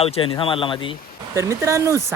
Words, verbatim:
गावच्या समाजला मध्ये. तर मित्रांनो